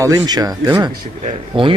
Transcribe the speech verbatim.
Pahalıymış ha, değil mi? on